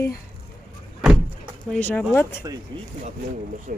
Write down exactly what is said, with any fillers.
Виїжджає Влад.